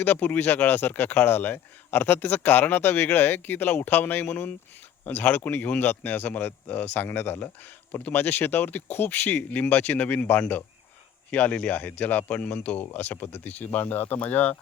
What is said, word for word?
एकदा पूर्वीच्या काळासारखा काळ आलाय. अर्थात त्याचं कारण आता वेगळं आहे, की त्याला उठाव नाही म्हणून झाड कोणी घेऊन जात नाही असं मला अ, सांगण्यात आलं. परंतु माझ्या शेतावरती खूपशी लिंबाची नवीन बांडं ही आलेली आहेत, ज्याला आपण म्हणतो अशा पद्धतीची बांडं. आता माझ्या